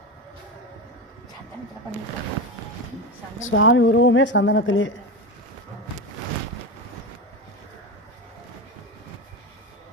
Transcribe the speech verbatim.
சுவாமி உருவமே சந்தனத்திலே.